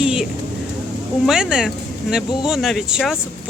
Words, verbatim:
І у мене не було навіть часу